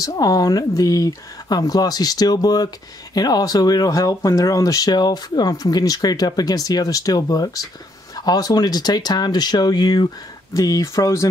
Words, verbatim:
on the um, glossy steelbook, and also it'll help when they're on the shelf um, from getting scraped up against the other steelbooks. I also wanted to take time to show you the frozen